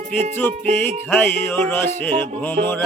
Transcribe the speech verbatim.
চুপি চুপি খাইও রসের ভোমরা।